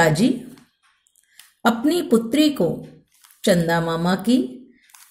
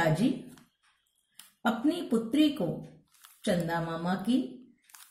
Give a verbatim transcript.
पिताजी अपनी पुत्री को चंदा मामा की